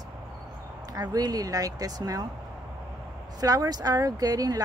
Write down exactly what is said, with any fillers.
I really like the smell. Flowers are getting